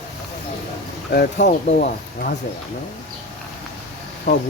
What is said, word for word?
အဲ one thousand three hundred ၅၀ပါနော်ဟုတ်